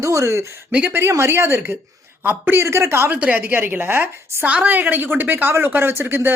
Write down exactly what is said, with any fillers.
ஒரு மிகப்பெரிய மரியாதை இருக்கு. அப்படி இருக்கிற காவல்துறை அதிகாரிகளை சாராய கடைக்கு கொண்டு போய் காவல் உட்கார வச்சிருக்கு இந்த